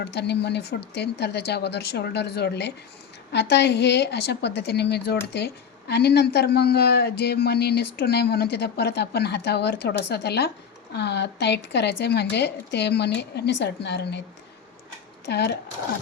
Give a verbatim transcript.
जोडताना मणी फुटते, तर त्याच्या अगोदर शोल्डर जोडले. आता हे अशा पद्धतीने मी जोडते आणि नंतर मग जे मणी निसटू नाही म्हणून तिथं परत आपण हातावर थोडंसं त्याला टाईट करायचं आहे, म्हणजे ते मणी निसटणार नाहीत. तर